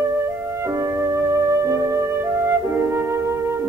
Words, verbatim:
(no speech)